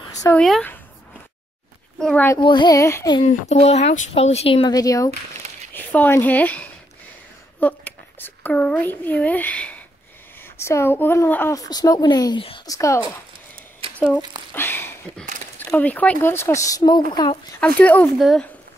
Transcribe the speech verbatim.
So yeah. Right, we're here in the warehouse. You've probably seen my video. Fine here. Look, it's a great view here. So we're gonna let off a smoke grenade. Let's go. So it's gonna be quite good. It's gonna smoke out. I'll do it over the